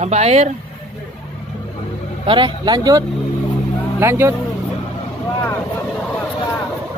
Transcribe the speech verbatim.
Tambah air. Pare, lanjut. Lanjut.